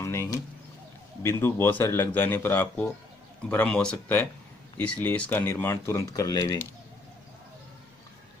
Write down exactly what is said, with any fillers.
सामने ही बिंदु बहुत सारे लग जाने पर आपको भ्रम हो सकता है, इसलिए इसका निर्माण तुरंत कर लेवे।